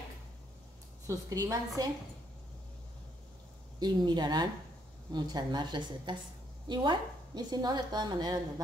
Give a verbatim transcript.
suscríbanse y mirarán muchas más recetas igual, y si no, de todas maneras nos